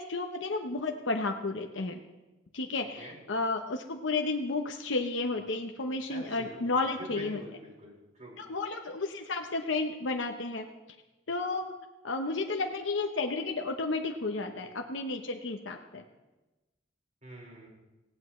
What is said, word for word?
जो होते हैं ना बहुत पढ़ाकू रहते हैं, ठीक है? ओके, अ, उसको पूरे दिन बुक्स चाहिए होते हैं, इन्फॉर्मेशन अ, एब्सोल्युटली। नॉलेज गुड चाहिए होता नेबरहुड है। बिल्कुल, ट्रू। तो वो लोग उस हिसाब से फ्रेंड बनाते हैं। तो अ, मुझे तो लगता है कि ये सेग्रीगेट ऑटोमेटिक हो जाता है अपने नेचर के हिसाब से। हुँ।